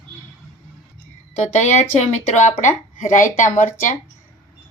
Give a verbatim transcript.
તો તૈયાર છે મિત્રો આપણા રાયતા મરચાં.